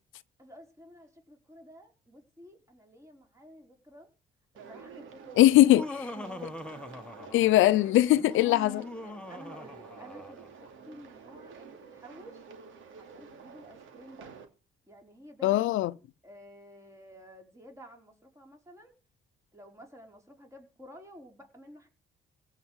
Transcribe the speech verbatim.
أنا قصدي كمان على شكل الكورة ده. بصي أنا ليا معاه ذكرى. أنا رايحة كنت ايه؟ ايه بقى ال... ايه اللي حصل؟ أنا هقول لك أنا كانت أختي ممنوع إن هي تحوش عشان تجيب الآيس كريم ده. يعني هي دايما اه. آه، زيادة عن مصروفها مثلا. لو مثلا مصروفها جاب كوراية وبقى منه